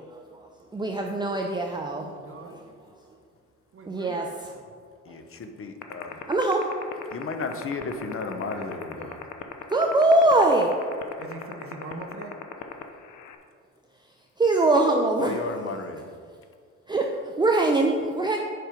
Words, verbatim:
We have no idea how. Yes. It should be. Uh, I'm home. You might not see it if you're not a moderator. Good boy! Is he, is he normal today? He's a little hungover. You are a moderator. We're hanging. We're hanging.